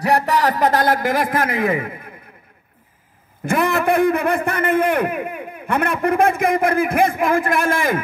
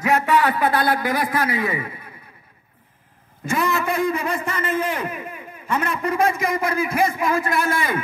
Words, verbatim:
ज्यादा अस्पतालक व्यवस्था नहीं है, जहाँ कोई व्यवस्था नहीं है, हमारा पूर्वज के ऊपर भी ठेस पहुंच रहा है।